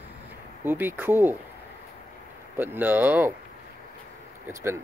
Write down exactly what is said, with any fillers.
Would be cool. But no. It's been